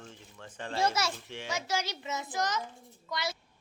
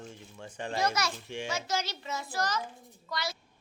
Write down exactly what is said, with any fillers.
મસાલા બધોની બ્રશો